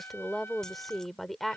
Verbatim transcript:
to the level of the sea by the action